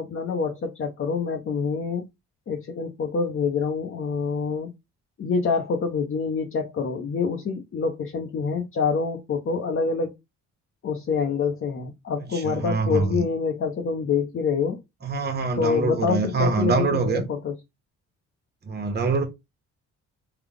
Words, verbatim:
अपना ना WhatsApp check करो, मैं तुम्हें एक सेकंड फोटोज भेज रहा हूँ। अ, ये चार फोटो भेजी है, ये चेक करो, ये उसी लोकेशन की हैं, चारों फोटो अलग अलग उससे एंगल से हैं। अब अच्छा, तुम्हारे पास हाँ हाँ फोर जी है मेरे ख्याल से, तुम देख ही रहे हो। हाँ हाँ, तो डाउनलोड हो रहा बताओ है, फिर हाँ हाँ कैसी लगी डाउनलोड हो गया। तुम्हें फोटोज? हाँ डाउनलोड